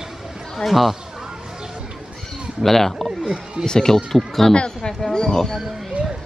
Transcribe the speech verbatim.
Ó. Galera, ó, esse aqui é o tucano. Ó.